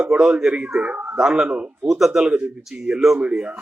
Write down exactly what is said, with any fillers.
గొడవలు జరిగితే దానిలను భూతద్దలుగా చూపించి ఎల్లో మీడియా